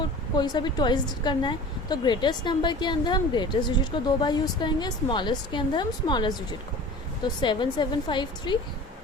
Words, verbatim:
कोई सा भी ट्वाइस करना है तो ग्रेटेस्ट नंबर के अंदर हम ग्रेटेस्ट डिजिट को दो बार यूज़ करेंगे, स्मॉलेस्ट के अंदर हम स्मॉलेस्ट डिजिट को। तो सेवन सेवन फाइव थ्री